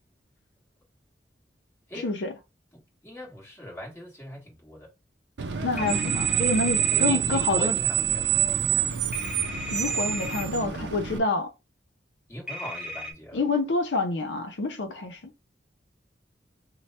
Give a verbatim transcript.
是不是？应该不是，完结的其实还挺多的。那还有什么？就是能跟跟好多。银魂我没看到，但我看我知道。银魂好像也完结了。银魂多少年啊？什么时候开始？